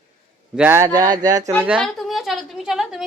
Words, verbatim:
যা যা যা চলে যা। তুমিও চলো, তুমি চলো, তুমি